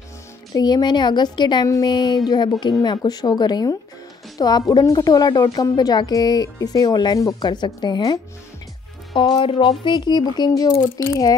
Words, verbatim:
तो ये मैंने अगस्त के टाइम में जो है बुकिंग में आपको शो कर रही हूँ। तो आप उड़न खटोला डॉट कॉम पर जाके इसे ऑनलाइन बुक कर सकते हैं। और रोपवे की बुकिंग जो होती है